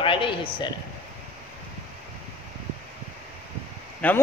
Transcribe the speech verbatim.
alaihi salam.